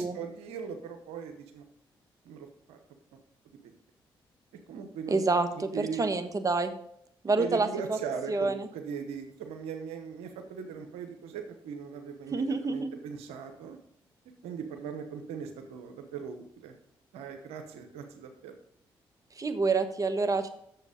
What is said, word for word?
loro dirlo, però poi dici: "Ma come l'ho fatto? Ho fatto di peggio". E comunque non Esatto, non perciò ti niente dai, ti valuta voglio la ringraziare situazione. comunque di di insomma mi hai mi hai mi hai fatto vedere un paio di cosette a cui non avevo immediatamente pensato, e quindi parlarne con te mi è stato davvero utile. Dai, grazie, grazie davvero. Figurati, allora